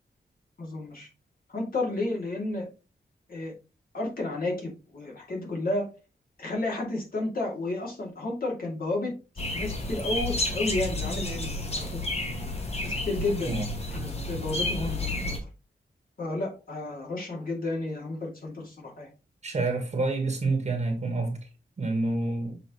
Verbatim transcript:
ما اظنش. هانتر ليه؟ لان آه، ارك العناكب والحاجات دي كلها تخلي اي حد يستمتع، وهي اصلا هانتر كان بوابه ناس كتير قوي قوي يعني من عالم الانمي على فكرة. ناس كتير جدا اه. كانت بوابتهم هانتر. فلا آه، ارشح جدا يعني هانتر اكس هانتر الصراحه يعني. مش عارف، في رأيي ديس نوت يعني هيكون أفضل، لأنه